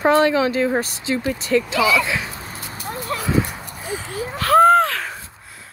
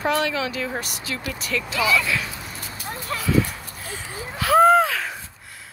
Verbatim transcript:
Probably gonna do her stupid TikTok.